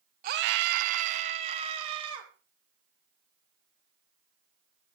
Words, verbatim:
(no speech)